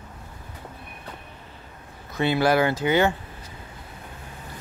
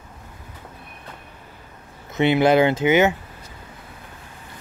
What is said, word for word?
Cream leather interior.